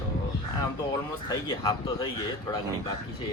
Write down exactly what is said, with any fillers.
આમ તો ઓલમોસ્ટ થઈ ગઈ, હાફ તો થઈ ગઈ, થોડા ઘણી બાકી છે.